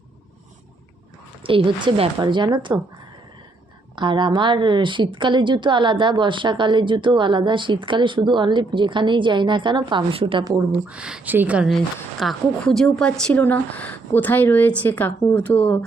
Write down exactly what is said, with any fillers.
এই হচ্ছে ব্যাপার, জানো তো। আর আমার শীতকালের জুতো আলাদা, বর্ষাকালের জুতো আলাদা। শীতকালে শুধু অনলি যেখানেই যাই না কেন পামশুটা পরবো, সেই কারণে। কাকু খুঁজেও পাচ্ছিল না কোথায় রয়েছে, কাকু তো